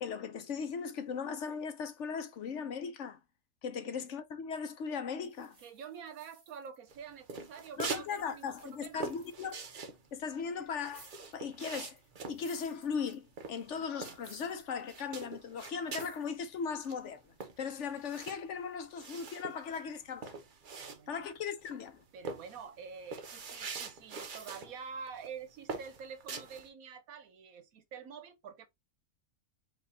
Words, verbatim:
Que lo que te estoy diciendo es que tú no vas a venir a esta escuela a descubrir América. Que te crees que vas a venir a descubrir América. Que yo me adapto a lo que sea necesario. No, no te adaptas, porque estás viniendo, estás viniendo para... Y quieres, y quieres influir en todos los profesores para que cambie la metodología, meterla, como dices tú, más moderna. Pero si la metodología que tenemos nosotros funciona, ¿para qué la quieres cambiar? ¿Para qué quieres cambiar? Pero bueno, eh, y si, y si todavía existe el teléfono de línea tal y existe el móvil, ¿por qué?